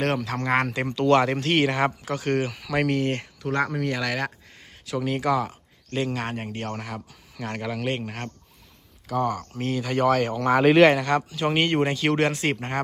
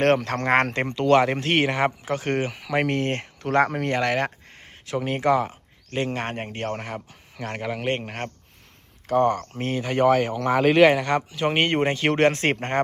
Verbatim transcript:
เริ่มทำงานเต็มตัวเต็มที่นะครับก็คือไม่มีธุระไม่มีอะไรแล้วช่วงนี้ก็เร่งงานอย่างเดียวนะครับงานกำลังเร่งนะครับก็มีทยอยออกมาเรื่อยๆนะครับช่วงนี้อยู่ในคิวเดือนสิบนะครับ